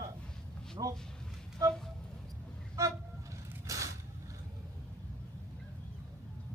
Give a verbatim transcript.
No. Up. Up.